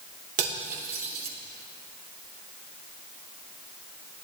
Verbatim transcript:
(no speech)